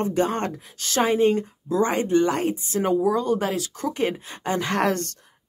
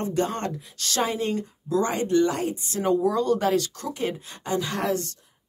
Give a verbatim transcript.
of God shining bright lights in a world that is crooked and has